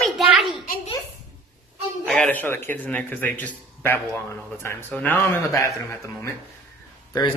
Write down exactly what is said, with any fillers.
My daddy. And this, and this. I gotta show the kids in there because they just babble on all the time. So now I'm in the bathroom at the moment. There is